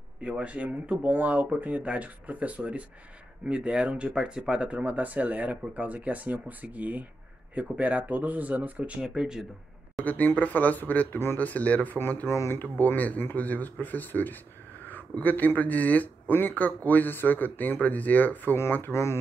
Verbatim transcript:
Eu achei muito bom a oportunidade que os professores me deram de participar da turma da Acelera, por causa que assim eu consegui recuperar todos os anos que eu tinha perdido. O que eu tenho para falar sobre a turma da Acelera foi uma turma muito boa mesmo, inclusive os professores. O que eu tenho para dizer, a única coisa só que eu tenho para dizer foi uma turma muito